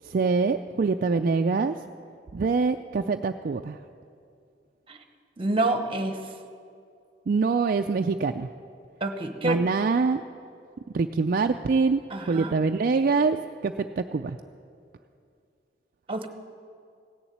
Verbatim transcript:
C, Julieta Venegas. D, Café Tacuba. No es. No es mexicano. Ok. ¿Qué? Maná, Ricky Martin, Ajá. Julieta Venegas, Café Tacuba. Ok.